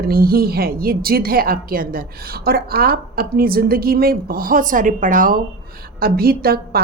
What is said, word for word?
नहीं है, ये जिद है आपके अंदर, और आप अपनी ज़िंदगी में बहुत सारे पड़ाव अभी तक